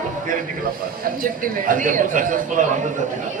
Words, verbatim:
Objective.